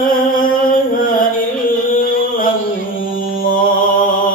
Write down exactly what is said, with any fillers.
إلا الله